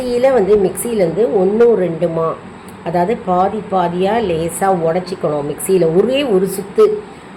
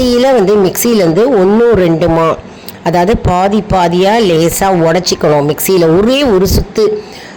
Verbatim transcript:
இதில் வந்து மிக்சியிலேருந்து ஒன்றும் ரெண்டுமா, அதாவது பாதி பாதியாக லேசாக உடச்சிக்கணும் மிக்சியில். ஒரே ஒரு சுத்து